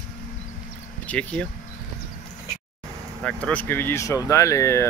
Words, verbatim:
Чехію. Так, трошки відійшов далі.